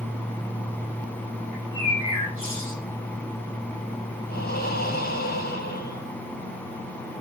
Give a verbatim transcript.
(no speech)